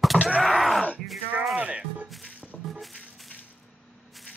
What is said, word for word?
You got it.